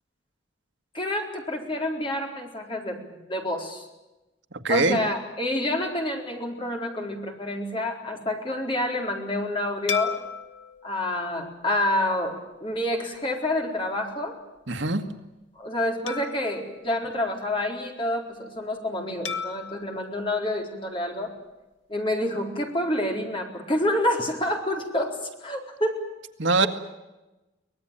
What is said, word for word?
Creo que prefiero enviar mensajes de, de voz. Ok. O sea, y yo no tenía ningún problema con mi preferencia hasta que un día le mandé un audio a, a mi ex jefe del trabajo. Ujú. O sea, después de que ya no trabajaba ahí y todo, pues somos como amigos, ¿no? Entonces le mandé un audio diciéndole algo y me dijo, qué pueblerina, ¿por qué mandas audios? No,